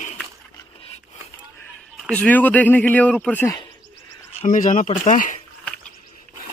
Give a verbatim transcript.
इस व्यू को देखने के लिए और ऊपर से हमें जाना पड़ता है।